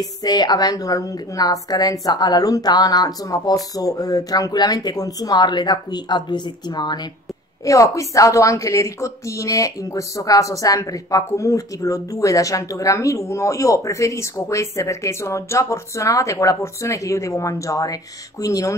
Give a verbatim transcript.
se avendo una, una scadenza alla lontana, insomma, posso eh, tranquillamente consumarle da qui a due settimane. E ho acquistato anche le ricottine, in questo caso sempre il pacco multiplo due da cento grammi l'uno. Io preferisco queste perché sono già porzionate con la porzione che io devo mangiare, quindi non